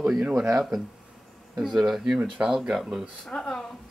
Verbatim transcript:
Well, you know what happened is that a human child got loose. Uh-oh.